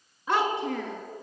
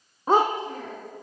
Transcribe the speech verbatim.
Oh, Sure.